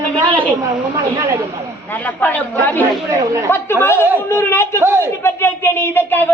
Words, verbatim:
பத்து மாதம் முன்னூறு நாட்கள் பெற்றேன் இதற்காக